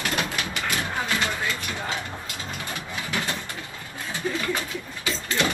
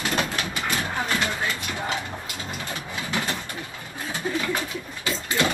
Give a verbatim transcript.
How many more grapes you got?